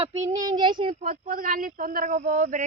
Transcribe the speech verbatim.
పిన్ని ఏం చేసింది పొద్దు పొద్దుగానే తొందరగా పో